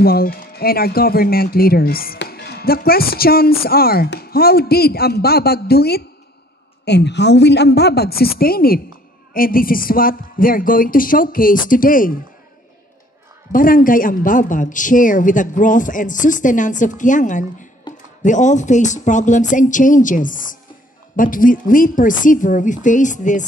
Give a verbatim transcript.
and our government leaders. The questions are, how did Ambabag do it? And how will Ambabag sustain it? And this is what they're going to showcase today. Barangay Ambabag share with the growth and sustenance of Kiangan. We all face problems and changes. But we, we persevere, we face this